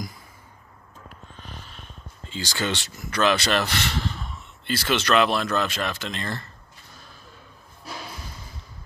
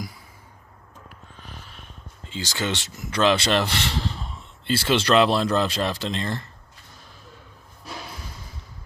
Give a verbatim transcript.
East Coast drive shaft, East Coast driveline drive shaft in here.